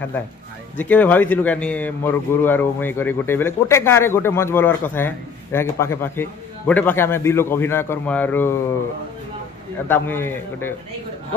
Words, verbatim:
हेंदा जे केबे भाबिथिलु कानी मोर गुरु आरो मुई करी गोटे बेले गोटे गाँ रे गोटे मंच बोलवार कथा है या के पाखे पाखे गोटे पाखे आमे दी लोक अभिनय करम आरो एता मुई गोटे